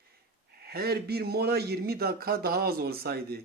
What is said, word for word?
Her bir mola yirmi dakika daha az olsaydı.